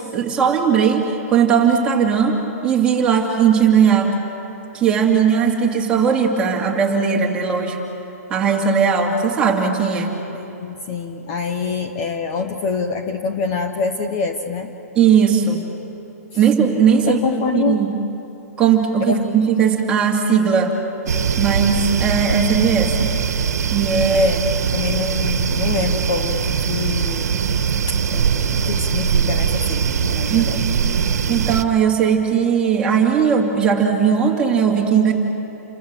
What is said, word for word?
só lembrei quando eu tava no Instagram e vi lá que quem tinha ganhado, que é a minha skatista favorita, a brasileira, né? Lógico. A Raíssa Leal. Você sabe, né, quem é? Sim, aí é, ontem foi aquele campeonato S D S, né? Isso. Nem sei, nem sei como, como, o que significa a sigla, mas é S D S. E é, também não, não lembro qual o que significa nessa sigla. Então, aí eu sei que, aí eu, já que eu vi ontem, né, eu vi quem ganhou.